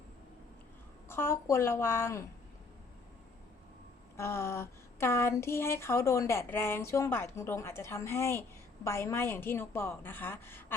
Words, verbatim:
ข้อควรระวังการที่ให้เขาโดนแดดแรงช่วงบ่ายตรงๆอาจจะทำให้ใบไหม้อย่างที่นุกบอกนะคะ